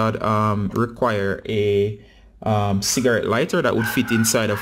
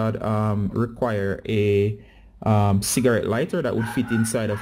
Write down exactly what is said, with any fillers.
um, require a um, cigarette lighter that would fit inside of